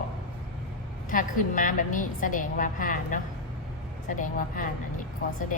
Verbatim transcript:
ถ้าขึ้นมาแบบนี้แสดงว่าผ่านเนาะแสดงว่าผ่านอันนี้ขอแสดง